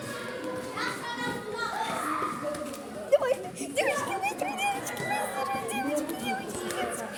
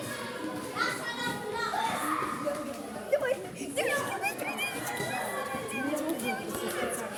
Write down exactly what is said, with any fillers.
Давай, девочки, быстро, девочки, быстро, девочки, девочки.